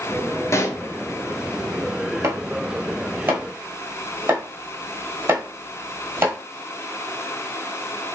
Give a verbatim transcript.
(no speech)